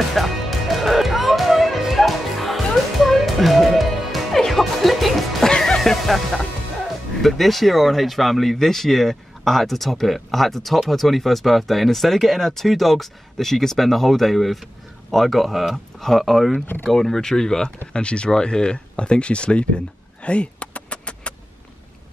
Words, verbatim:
Oh my god! That was so funny! I can't believe. But this year, Orange family, this year, I had to top it. I had to top her twenty-first birthday, and instead of getting her two dogs that she could spend the whole day with, I got her her own golden retriever, and she's right here. I think she's sleeping. Hey.